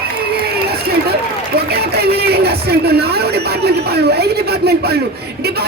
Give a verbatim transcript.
ఒకే ఒక engineering assistant, నాలుగు department పనులు, ఐదు డిపార్ట్మెంట్ పనులు డిపార్ట్మెంట్